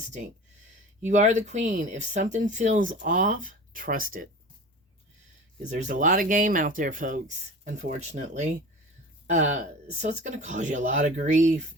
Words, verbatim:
instinct. You are the queen. If something feels off, trust it. Because there's a lot of game out there, folks, unfortunately. Uh, so it's going to cause you a lot of grief.